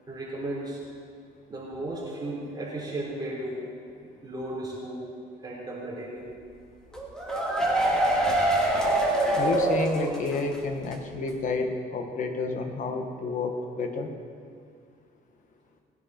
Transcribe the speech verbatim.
recommends the most fuel efficient way to load, scoop, and dump material. Are you saying that A I can actually guide operators on how to work better?